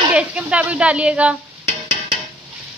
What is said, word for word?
Test के मुताबिक डालिएगा।